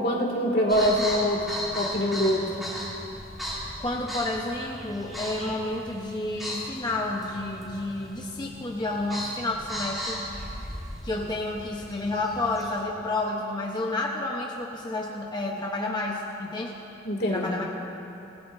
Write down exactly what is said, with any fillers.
Quando que não prevalece a opinião do outro? Quando, por exemplo, é momento de final, de, de, de ciclo de alunos, final do semestre, que eu tenho que escrever relatório, fazer prova e tudo mais, eu naturalmente vou precisar estudar, é, trabalhar mais, entende? Entendo. Trabalhar mais.